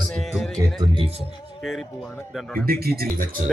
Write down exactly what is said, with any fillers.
ഇടുക്കി ജില്ലയിൽ വെച്ചത്